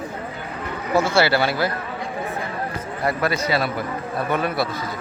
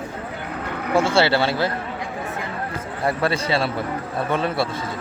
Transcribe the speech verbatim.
কত চাই এটা মানিক ভাই? একবারে ছিয়ানব্বই। আর বললেন কত সুযোগ?